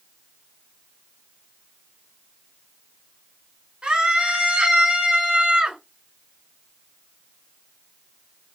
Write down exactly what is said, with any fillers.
(no speech)